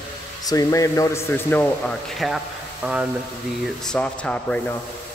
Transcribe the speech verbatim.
So you may have noticed there's no uh, cap on the soft top right now.